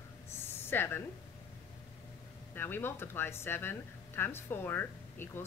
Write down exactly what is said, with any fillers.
seven. Now we multiply. seven times four equals